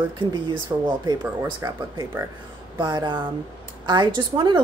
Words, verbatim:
It can be used for wallpaper or scrapbook paper. But um, I just wanted to